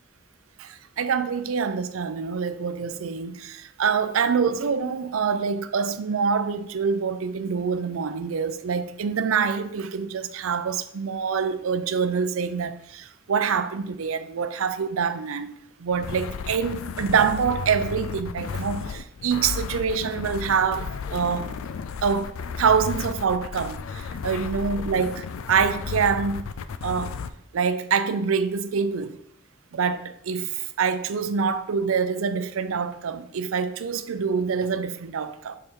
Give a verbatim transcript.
I completely understand, you know, like what you're saying. Uh, and also, you know, uh, like a small ritual, what you can do in the morning is like in the night, you can just have a small uh, journal saying that what happened today and what have you done and what, like, and dump out everything. Like, you know, each situation will have uh, uh, thousands of outcome. Uh, you know, like I can, uh, like I can break this table, but if I choose not to, there is a different outcome. If I choose to do, there is a different outcome.